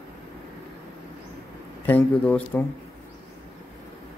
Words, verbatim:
Thank you दोस्तों।